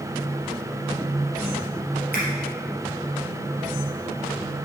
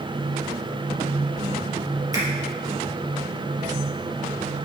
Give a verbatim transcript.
(no speech)